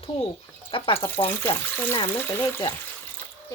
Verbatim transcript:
ทูกับปลากระป๋องจ้ะใส่น้ำมันก็เลยจ้ะ